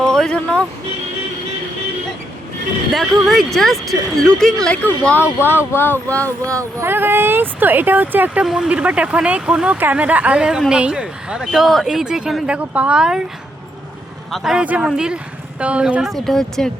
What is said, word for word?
ওই জন্য দেখো ভাই, জাস্ট লুকিং লাইক আ wow wow wow wow wow. Hello guys, তো এটা হচ্ছে একটা মন্দির, বাট এখানে কোনো ক্যামেরা অ্যালাউ নেই। তো এই যে এখানে দেখো পাহাড় আর এই যে মন্দির। তো এটা হচ্ছে